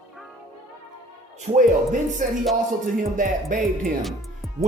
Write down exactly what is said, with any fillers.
twelve. Then said he also to him that bathed him,